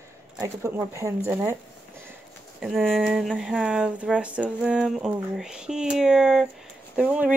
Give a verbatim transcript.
I could put more pens in it. And then I have the rest of them over here. The only reason